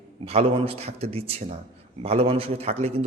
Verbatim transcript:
ভালো মানুষ থাকতে দিচ্ছে না। ভালো মানুষ থাকলে কিন্তু